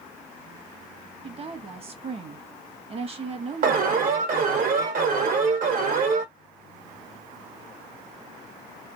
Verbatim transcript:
He died last spring, and as she had no money...